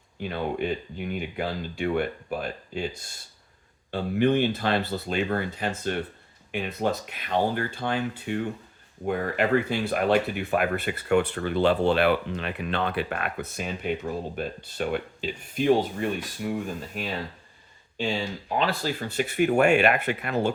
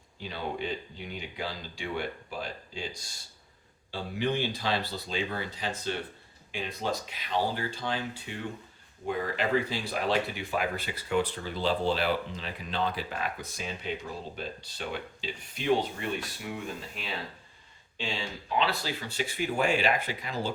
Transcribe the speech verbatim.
you know, it you need a gun to do it, but it's a million times less labor intensive, and it's less calendar time too, where everything's, I like to do five or six coats to really level it out, and then I can knock it back with sandpaper a little bit, so it, it feels really smooth in the hand. And honestly, from six feet away, it actually kind of looks